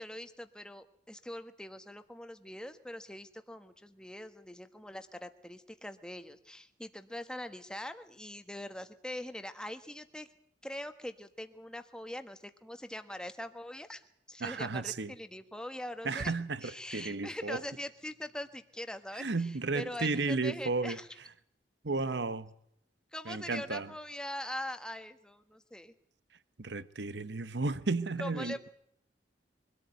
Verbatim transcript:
Yo lo he visto, pero es que vuelvo y te digo, solo como los videos, pero sí he visto como muchos videos donde dicen como las características de ellos. Y tú empiezas a analizar y de verdad sí te genera. Ahí sí yo te creo que yo tengo una fobia, no sé cómo se llamará esa fobia, si se llama Sí. reptilinifobia o no sé, no sé si Reptilifobia. existe tan siquiera, ¿sabes? Pero ahí sí se me genera. Reptilifobia. Wow. Me ¿Cómo sería una encanta. fobia a, a eso? No sé. Reptilifobia. ¿Cómo le,